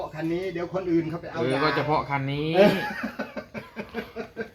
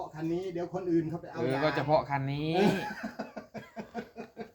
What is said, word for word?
คันนี้เดี๋ยวคนอื่นเขาไปเอายาก็เฉพาะคันนี้